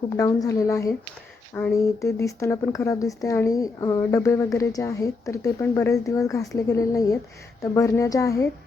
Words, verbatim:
खूप डाऊन झालेलं आहे आणि ते दिसताना पण खराब दिसते आणि डबे वगैरे जे आहेत तर ते पण बरेच दिवस घासले गेलेले नाही आहेत. तर बरण्या ज्या आहेत